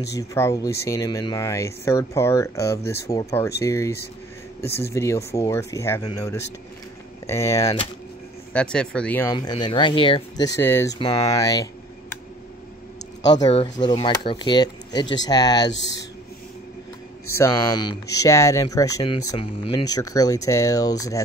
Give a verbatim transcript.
You've probably seen him in my third part of this four-part series. This is video four, if you haven't noticed. And that's it for the Yum. And then right here, this is my other little micro kit. It just has some shad impressions, some miniature curly tails. It has